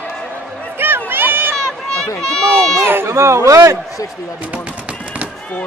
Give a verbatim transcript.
Let's go, Win! I think. Come on, Win! Come on, Win! sixty, that'd be one.